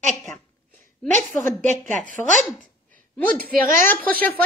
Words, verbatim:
هكا. مات في غداك كات في غد مود في غير بروشين فوا